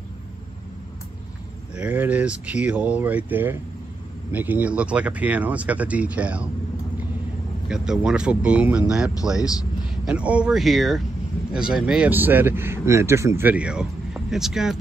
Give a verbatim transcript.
There it is, keyhole right there, making it look like a piano. It's got the decal. Got the wonderful boom in that place. And over here, as I may have said in a different video, it's got